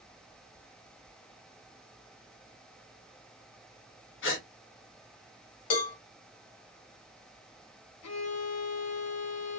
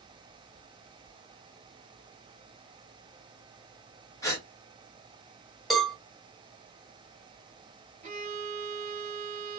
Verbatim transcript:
(no speech)